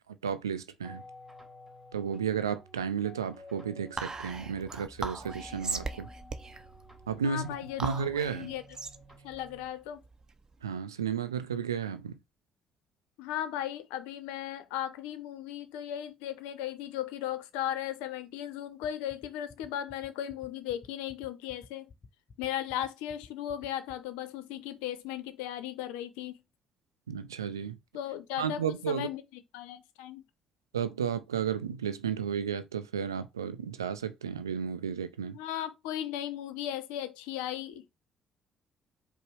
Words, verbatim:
और top list में है, तो वो भी अगर आप टाइम मिले तो आप वो भी देख सकते हैं। मेरे तरफ से वो सजेशन होगा आपको। आपने हाँ भाई, वैसे सिनेमा घर गया है? ये अगर अच्छा लग रहा है तो। हाँ, सिनेमा घर कभी गया है आपने? हाँ भाई, अभी मैं आखिरी मूवी तो यही देखने गई थी जो कि रॉक स्टार है, सेवनटीन जून को ही गई थी। फिर उसके बाद मैंने कोई मूवी देखी नहीं, क्योंकि ऐसे मेरा लास्ट ईयर शुरू हो गया था, तो बस उसी की प्लेसमेंट की तैयारी कर रही थी, अच्छा जी। तो हाँ ज़्यादा तो अब कुछ समय तो भी नहीं पाया इस टाइम। तो अब तो आपका अगर प्लेसमेंट हो ही गया तो फिर आप जा सकते हैं अभी मूवी देखने। हाँ, कोई नई मूवी ऐसे अच्छी आई